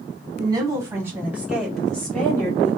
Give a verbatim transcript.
Nimble Frenchman escaped, but the Spaniard beat